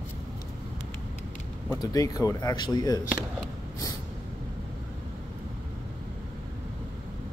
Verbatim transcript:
what the date code actually is.